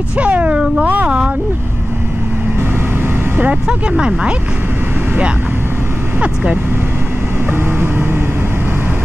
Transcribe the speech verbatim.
Too long. Did I plug in my mic? Yeah, that's good.